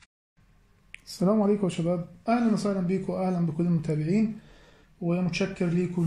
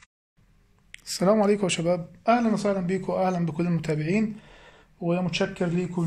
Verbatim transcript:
السلام عليكم يا شباب، اهلا وسهلا بيكم، اهلا بكل المتابعين، ومتشكر ليكم